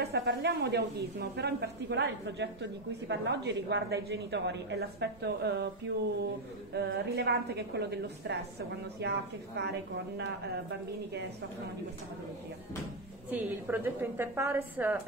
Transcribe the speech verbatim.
Parliamo di autismo, però in particolare il progetto di cui si parla oggi riguarda i genitori e l'aspetto eh, più eh, rilevante che è quello dello stress quando si ha a che fare con eh, bambini che soffrono di questa patologia. Sì, il progetto Interpares